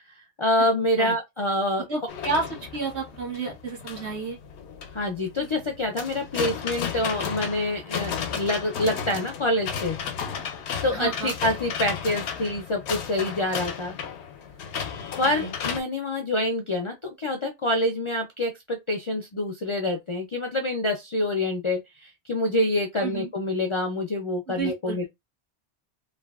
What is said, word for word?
अ, अच्छा, मेरा अ, मतलब कॉ क्या स्विच किया था थोड़ा मुझे अच्छे से समझाइए? हाँ जी, तो जैसे क्या था मेरा प्लेसमेंट अ, मैंने अ, लग लगता है ना कॉलेज से, तो हाँ, अच्छी हाँ, खासी पैकेज थी, सब कुछ सही जा रहा था। पर ओके। मैंने वहाँ जॉइन किया ना, तो क्या होता है कॉलेज में आपके एक्सपेक्टेशंस दूसरे रहते हैं कि मतलब इंडस्ट्री ओरिएंटेड, कि मुझे ये हुँ, करने हुँ। को मिलेगा, मुझे वो करने को बिल्कुल, मिल